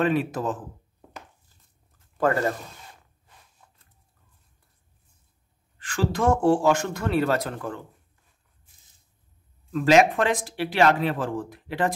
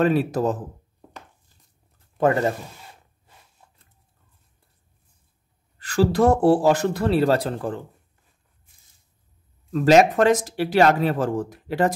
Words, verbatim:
বলে নিত্যবাহ। পরেটা দেখো, শুদ্ধ ও অশুদ্ধ নির্বাচন করো। ব্ল্যাক ফরেস্ট একটি আগ্নেয় পর্বত, এটা